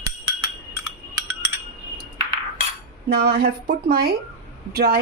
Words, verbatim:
Now I have put my dry